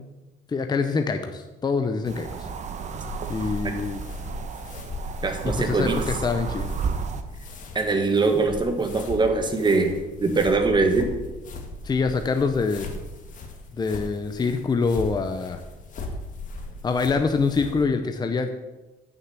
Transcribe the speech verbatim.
Sí, acá les dicen caicos. Todos les dicen caicos. Y... Las, los esa época estaba bien chido. En el con los tronos, pues no jugabas así de, de perderlo, ¿sí? Sí, a sacarlos de, de círculo, a, a bailarlos en un círculo y el que salía